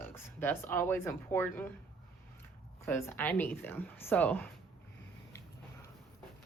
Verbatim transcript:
That's always important because I need them. So